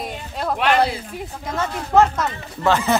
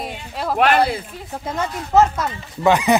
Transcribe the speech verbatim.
¿Cuál es? Lo que no te importan.